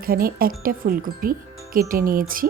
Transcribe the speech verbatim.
এখানে একটা ফুলকপি কেটে নিয়েছি।